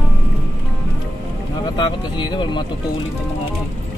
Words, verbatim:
Nakatakot kasi dito, wala matutulin ng mga ano.